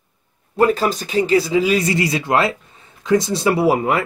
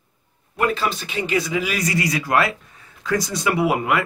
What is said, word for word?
when it comes to King Gizzard and Lizzie Dizzy, right? Coincidence number one, right?